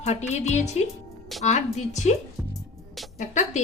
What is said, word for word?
ফাটিয়ে দিয়েছি আর দিচ্ছি একটা